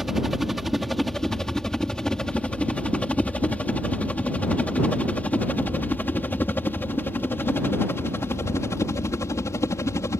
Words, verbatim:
(no speech)